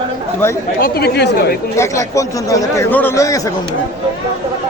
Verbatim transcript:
ভাই কত বিক্রি হয়েছে? এক লাখ পঞ্চান্ন হাজার টাকা। গরুটা লয়ে গেছে কম।